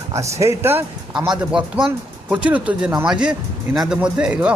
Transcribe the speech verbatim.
আর সেইটা আমাদের বর্তমান প্রচলিত যে নামাজে এনাদের মধ্যে এগুলো